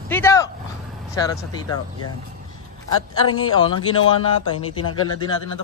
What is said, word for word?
Tito! Shoutout sa tito. Yan. At aring ngayon, ang ginawa natin, itinanggal na din natin ng